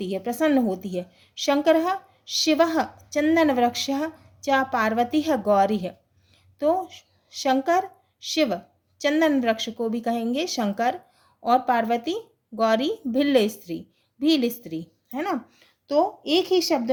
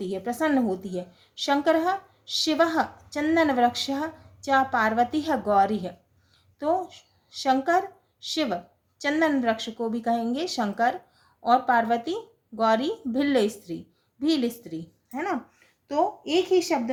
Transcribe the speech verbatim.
है, प्रसन्न होती है। शंकरः शिवः चंदनवृक्षः च पार्वतीः गौरीः। तो शंकर शिव, चंदन वृक्ष को भी कहेंगे शंकर, और पार्वती गौरी भिल्ल स्त्री, भील स्त्री, है ना। तो एक ही शब्द